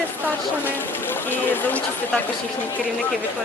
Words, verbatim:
старшими і за участі також їхніх керівників.